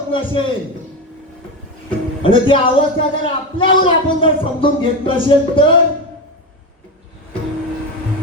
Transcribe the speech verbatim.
नसेल आणि ती अवस्था जर आपल्यावर आपण जर समजून घेत नसेल तर